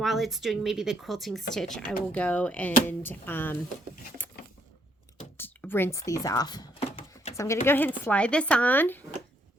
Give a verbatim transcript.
while it's doing maybe the quilting stitch, I will go and um, rinse these off. So I'm going to go ahead and slide this on.